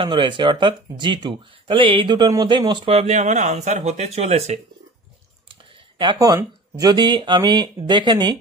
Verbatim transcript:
Option রয়েছে অর্থাৎ জি two. তাহলে এই দুটোর মধ্যেই মোস্ট প্রবাবলি আমার আনসার হতে চলেছে। এখন যদি আমি দেখে নিই